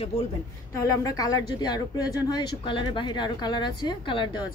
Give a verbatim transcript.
বলবেন, তাহলে আমরা কালার যদি আরো প্রয়োজন হয়, এসব কালারের বাইরে আরো কালার আছে, কালার দেওয়া